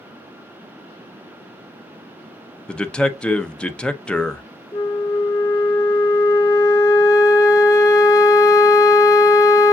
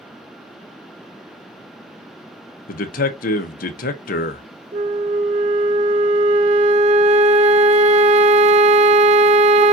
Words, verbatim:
The detective detector.